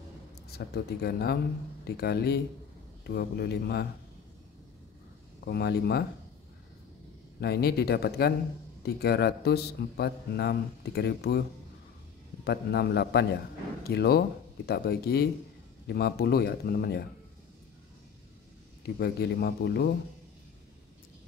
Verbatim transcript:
seratus tiga puluh enam dikali dua puluh lima koma lima. Nah, ini didapatkan tiga ratus empat puluh enam tiga ribu empat ratus enam puluh delapan ya kilo. Kita bagi lima puluh ya teman-teman ya, dibagi lima puluh